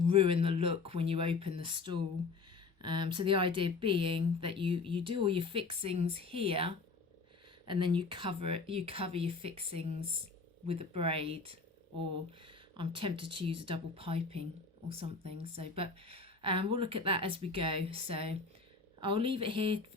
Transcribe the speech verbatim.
ruin the look when you open the stall. Um, so the idea being that you, you do all your fixings here, and then you cover it, you cover your fixings with a braid, or I'm tempted to use a double piping or something. So, but um, we'll look at that as we go. So I'll leave it here